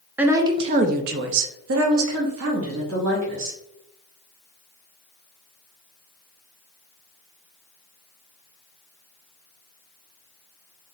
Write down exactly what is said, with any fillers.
And I can tell you, Joyce, that I was confounded at the likeness.